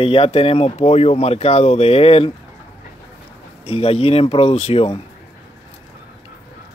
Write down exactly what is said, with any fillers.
Ya tenemos pollo marcado de él y gallina en producción.